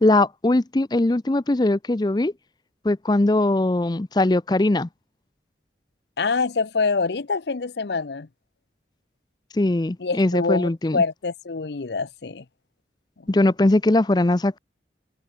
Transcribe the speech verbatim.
La ulti- el último episodio que yo vi fue cuando salió Karina. Ah, ese fue ahorita el fin de semana. Sí, Y ese fue estuvo el muy último. fuerte su vida, sí. Yo no pensé que la fueran a sacar.